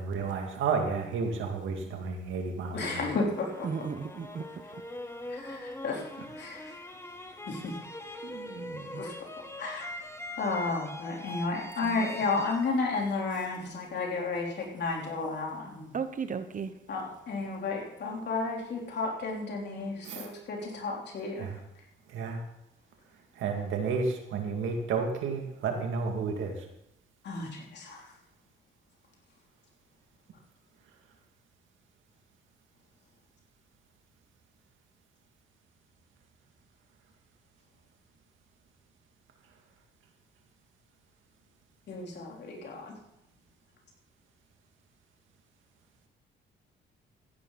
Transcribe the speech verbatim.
I realised, oh yeah, he was always dying eighty miles an Oh, but anyway, alright, y'all, I'm gonna end the round because I gotta get ready to take Nigel out. Okie dokie. Oh, anyway, I'm glad you popped in, Denise. It was good to talk to you. Yeah. yeah. And Denise, when you meet Doki, let me know who it is. Oh, jeez. He's already gone.